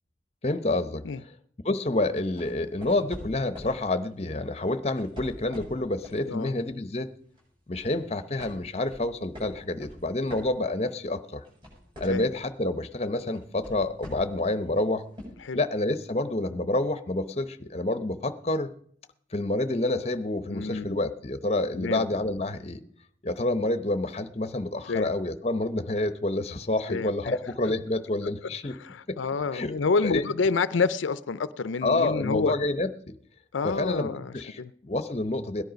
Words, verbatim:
فهمت قصدك. إمم. بُص، هو ال النُقط دي كلّها بصراحة عدّيت بيها، يعني حاولت أعمل كل الكلام ده كلّه، بس لقيت آه. المهنة دي بالذات مش هينفع فيها مش عارف أوصل فيها للحاجة ديّة، وبعدين الموضوع بقى نَفْسي أكتر، أنا حلو. بقيت حتى لو باشتغل مثلًا في فترة أو ميعاد معيّن وباروّح، حلو. لأ أنا لسه برضه لمّا باروّح ما بافصلش، أنا برضه بافكّر في المريض اللي أنا سايبه في المستشفى إمم. دلوقتي، يا ترى اللي تمام. بعدي عمل معاه إيه، يا ترى المريض لمّا حالته مثلًا متأخرة فاهم. أوي، يا ترى المريض ده مات والّا لسه صاحي فاهم. والّا هاروح بكرة ألاقيه مات والّا مشي آه، يعني هو الموضوع فإيه جاي معاك نَفْسي أصلًا أكتر من آه، من هو الموضوع جاي نَفْسي، ففعلًا أنا ما آه، عشان كنتش كده. واصل للنقطة ديّة.